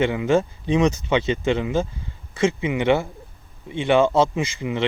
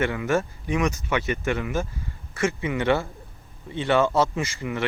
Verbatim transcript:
paketlerinde, limited paketlerinde kırk bin lira ila altmış bin lira